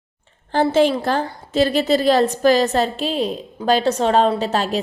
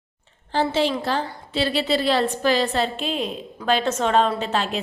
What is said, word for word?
అంతే ఇంకా తిరిగి తిరిగి అలసిపోయేసరికి బయట సోడా ఉంటే తాగేసి